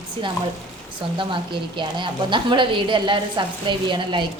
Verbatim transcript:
Mixie നമ്മൾ സ്വന്തമാക്കിയിരിക്കുകയാണ്. അപ്പോൾ നമ്മുടെ വീഡിയോ എല്ലാവരും സബ്സ്ക്രൈബ് ചെയ്യണം, ലൈക്ക്